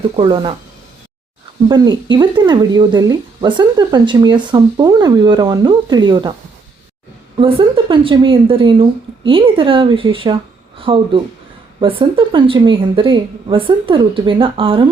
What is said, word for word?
ತಿಳಿದುಕೊಳ್ಳೋಣ. ಬನ್ನಿ ಇವತ್ತಿನ ವಿಡಿಯೋದಲ್ಲಿ ವಸಂತ ಪಂಚಮಿಯ ಸಂಪೂರ್ಣ ವಿವರವನ್ನು ತಿಳಿಯೋಣ. ವಸಂತ ಪಂಚಮಿ ಎಂದರೇನು? ಏನಿದರ ವಿಶೇಷ? ಹೌದು, ವಸಂತ ಪಂಚಮಿ ಎಂದರೆ ವಸಂತ ಋತುವಿನ ಆರಂಭ